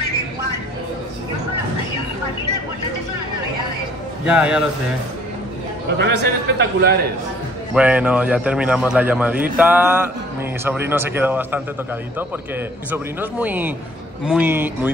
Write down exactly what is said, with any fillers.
Ya, ya lo sé. Los van a ser espectaculares. Bueno, ya terminamos la llamadita. Mi sobrino se quedó bastante tocadito porque mi sobrino es muy, muy, muy